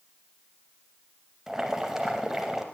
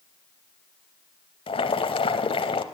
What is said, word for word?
(no speech)